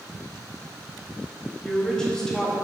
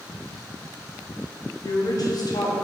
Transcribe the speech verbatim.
Your Richard's taught